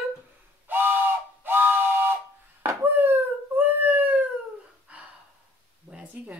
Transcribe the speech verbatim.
Woo, woo. Where's he going?